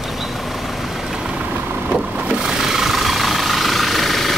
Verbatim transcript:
(no speech)